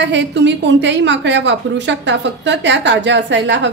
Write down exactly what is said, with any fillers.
हे तुम्ही कोणत्याही माकड्या वापरू शकता, फक्त त्या ताज्या असायला हव्या।